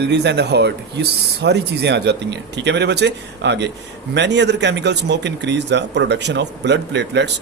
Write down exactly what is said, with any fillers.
Calories and hurt, ये सारी चीज़ें आ जाती हैं। ठीक है मेरे बच्चे, आगे many other chemical smoke increase the production of blood platelets